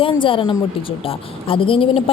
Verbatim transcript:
അഞ്ചാറെണ്ണം പൊട്ടിച്ചു കേട്ടോ. അത് കഴിഞ്ഞ് പിന്നെ